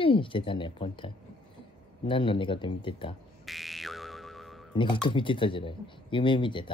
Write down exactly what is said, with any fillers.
何してたね、ポンちゃん。何の寝言見てた？寝言見てたじゃない。夢見てた。